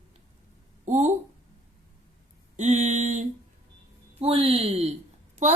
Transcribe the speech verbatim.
U, L, pull.